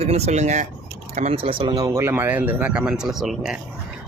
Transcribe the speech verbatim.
இருக்குன்னு சொல்லுங்கள், கமெண்ட்ஸில் சொல்லுங்கள். உங்கள் ஊரில் மழை இருந்ததுன்னா கமெண்ட்ஸில் சொல்லுங்கள்.